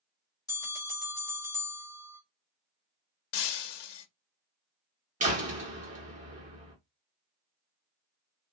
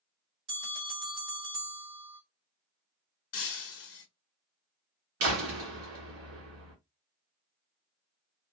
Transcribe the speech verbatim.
(no speech)